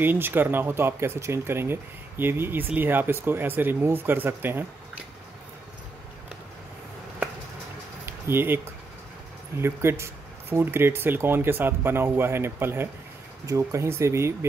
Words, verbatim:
Change करना हो तो आप कैसे चेंज करेंगे, ये भी ईजिली है, आप इसको ऐसे रिमूव कर सकते हैं। ये एक लिक्विड फूड ग्रेड सिलिकॉन के साथ बना हुआ है निप्पल है, जो कहीं से भी